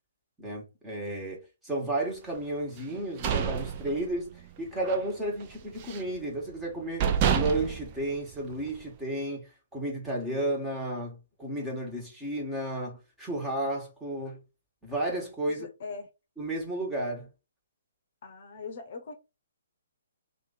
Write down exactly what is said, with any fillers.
né? É, são vários caminhõezinhos, né, vários trailers, e cada um serve um tipo de comida. Então, se você quiser comer lanche, tem, sanduíche, tem, comida italiana, comida nordestina, churrasco, várias Isso coisas é. no mesmo lugar. Ah, eu já eu